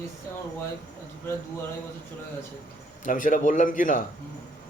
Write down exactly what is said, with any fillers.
আমার ওয়াইফ আজ প্রায় দু আড়াই বছর চলে গেছে। আমি সেটা বললাম কি না?